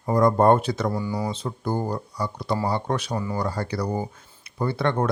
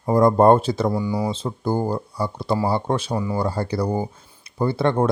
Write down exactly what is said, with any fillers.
ಅವರ ಭಾವಚಿತ್ರವನ್ನು ಸುಟ್ಟು ತಮ್ಮ ಆಕ್ರೋಶವನ್ನು ಹೊರಹಾಕಿದವು. ಪವಿತ್ರ ಗೌಡ